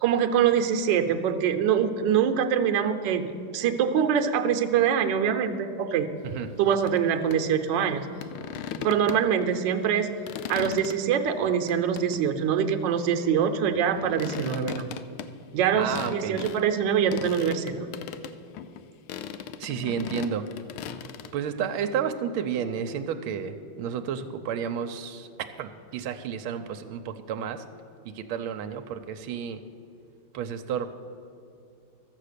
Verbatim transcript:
como que con los diecisiete, porque nu- nunca terminamos que, si tú cumples a principio de año, obviamente, ok, Ujú. tú vas a terminar con dieciocho años, pero normalmente siempre es a los diecisiete o iniciando los dieciocho, no de que con los dieciocho ya para diecinueve, no. Ya a los Ah, ok. dieciocho para diecinueve ya tú estás en la universidad. Sí, sí, entiendo. Pues está, está bastante bien, ¿eh? Siento que nosotros ocuparíamos quizá agilizar un, pos- un poquito más y quitarle un año, porque sí, pues esto